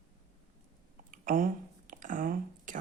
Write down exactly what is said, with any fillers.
En un,